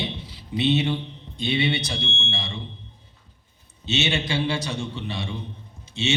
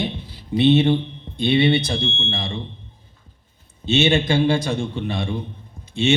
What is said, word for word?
మీరు ఏవేవి చదువుకున్నారు, ఏ రకంగా చదువుకున్నారు, ఏ